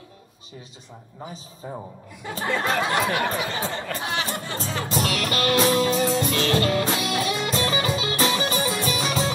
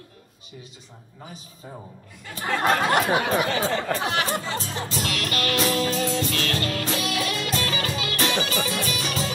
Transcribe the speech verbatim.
She was just like, nice film.